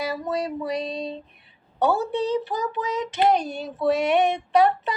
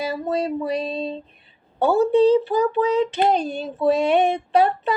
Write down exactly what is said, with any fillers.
မွေးမွေးအုံဒီဖွေးဖွေးထဲရင်ကွယ်တတ်